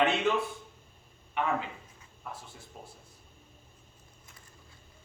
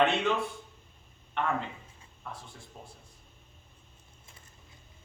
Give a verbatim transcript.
Maridos, amen a sus esposas.